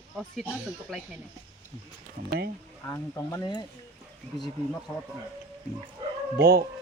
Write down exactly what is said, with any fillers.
Oh, sit nó sừng cục lại này này. Này, ang tong mana ni B J P mat khawat. Bo